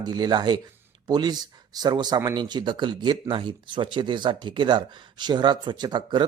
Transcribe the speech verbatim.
दिलेला आहे. पोलीस सर्वसामान्यांची दखल घेत नाहीत. स्वच्छतेचा ठेकेदार शहरात स्वच्छता करत